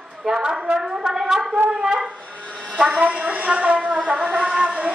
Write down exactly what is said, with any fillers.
山城のため待っております。高いの後ろからの様々な